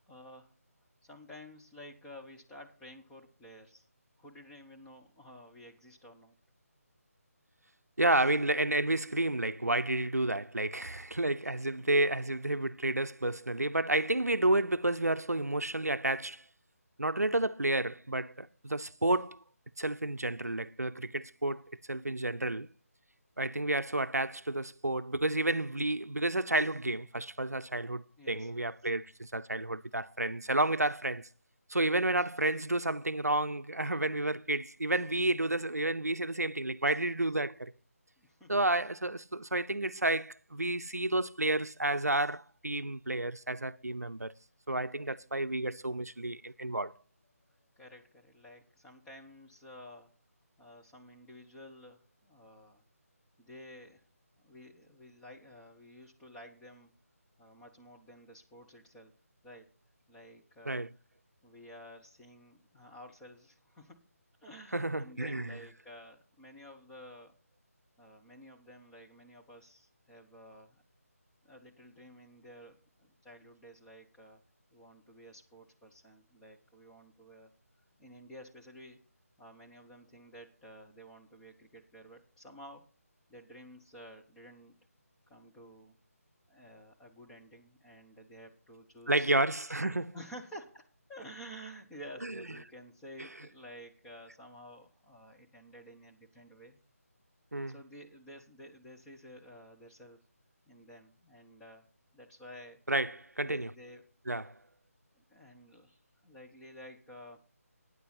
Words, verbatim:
Uh, Sometimes, like uh, we start praying for players who didn't even know uh, we exist or not. Yeah, I mean, li- and, and we scream like, "Why did you do that?" Like, like as if they as if they betrayed us personally. But I think we do it because we are so emotionally attached, not only to the player, but to the sport itself in general, like the cricket sport itself in general. I think we are so attached to the sport because even we because it's a childhood game. First of all, it's a childhood Yes, thing we have yes. played since our childhood with our friends, along with our friends. So even when our friends do something wrong when we were kids, even we do this. Even we say the same thing. Like, why did you do that? So I so, so so I think it's like we see those players as our team players, as our team members. So I think that's why we get so muchly in, involved. Correct, correct. Like sometimes uh, uh, some individual uh, they we we like uh, we used to like them uh, much more than the sports itself, right? Like uh, Right. we are seeing uh, ourselves in them. Like uh, many of the uh, many of them, like many of us have uh, a little dream in their childhood days, like uh, we want to be a sports person, like we want to uh, in India especially, uh, many of them think that uh, they want to be a cricket player, but somehow their dreams uh, didn't come to uh, a good ending and they have to choose. Like yours. Yes, yes, you can say it. Like uh, somehow uh, it ended in a different way, Hmm. so they they they, they see uh, themselves in them, and uh, that's why Right. they Continue. they Yeah. and likely like uh,